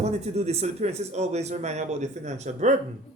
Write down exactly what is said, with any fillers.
wanted to do this so the parents always remind you about the financial burden.